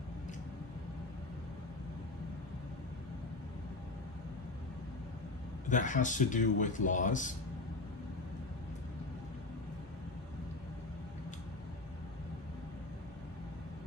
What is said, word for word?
that has to do with laws.